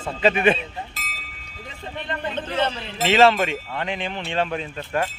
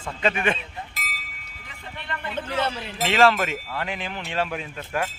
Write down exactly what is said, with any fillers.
ಸಕ್ಕತ್ತಿದೆ. ನೀಲಾಂಬರಿ ಆನೆನೇಮು ನೀಲಾಂಬರಿ ಅಂತ